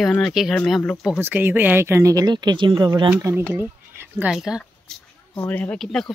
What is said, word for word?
Owner के घर में हम लोग पहुंच गए हुए आई करने के लिए, क्रिएटिव प्रोग्राम करने के लिए गाय का। और यहाँ पे कितना